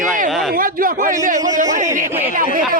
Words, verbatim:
วัดยั่วคุยเลย